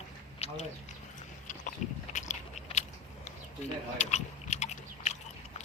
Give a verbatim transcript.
เอาเลย